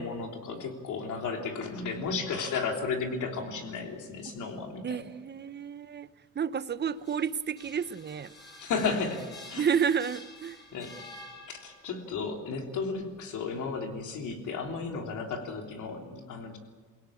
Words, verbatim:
ものとか結構流れてくるので、もしかしたらそれで見たかもしれないですね、スノーマンみたいな。えー、なんかすごい効率的ですね。ちょっとネットフリックスを今まで見すぎてあんまいいのがなかった時のあの